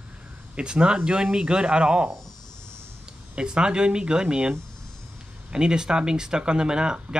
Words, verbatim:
It's not doing me good at all. It's not doing me good, man. I need to stop being stuck on the Manap.